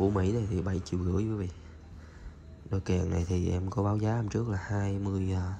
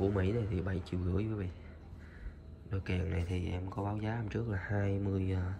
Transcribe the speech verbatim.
Củ Mỹ này thì bảy triệu rưỡi quý vị. Đôi kèo này thì em có báo giá hôm trước là hai mươi